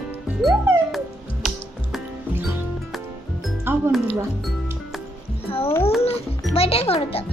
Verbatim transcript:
বন্ধুরা বইটা করো তো।